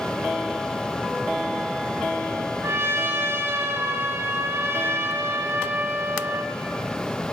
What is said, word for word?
(no speech)